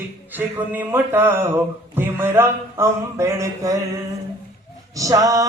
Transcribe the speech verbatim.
शिकून मोठा हो भीमराव आंबेडकर. शा